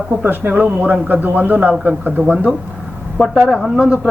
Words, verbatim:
ನಾಲ್ಕು ಪ್ರಶ್ನೆಗಳು ಮೂರು ಅಂಕದ್ದು ಒಂದು ನಾಲ್ಕು ಅಂಕದ್ದು ಒಂದು ಒಟ್ಟಾರೆ ಹನ್ನೊಂದು